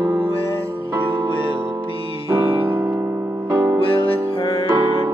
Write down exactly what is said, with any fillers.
where you will be. Will it hurt?